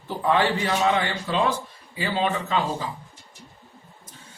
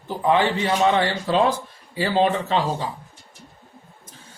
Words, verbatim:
तो आई भी हमारा एम क्रॉस एम ऑर्डर का होगा।